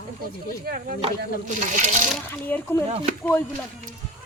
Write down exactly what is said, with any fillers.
খালি এরকম এরকম কইগুলা